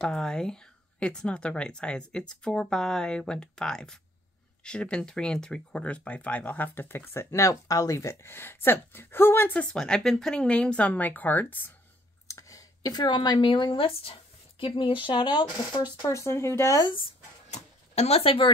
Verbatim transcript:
by, it's not the right size. It's four by one, five. Should have been three and three quarters by five. I'll have to fix it. No, I'll leave it. So who wants this one? I've been putting names on my cards. If you're on my mailing list, give me a shout out. The first person who does, unless I've already